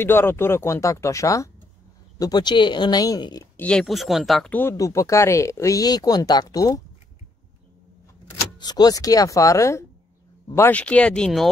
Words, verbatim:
doar o tură contactul așa. După ce înainte i-ai pus contactul, după care îi iei contactul, scoți cheia afară, bagi cheia din nou.